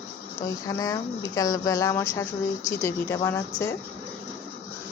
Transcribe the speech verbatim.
তো এখানে বিকালবেলা আমার শাশুড়ি চিতই পিঠা বানাচ্ছে।